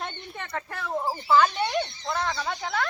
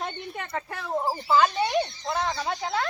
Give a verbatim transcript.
दिन के इकट्ठे उपाल ले, थोड़ा गमा चला।